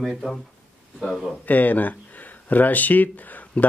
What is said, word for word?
Metam. Ça va. N. Rashid.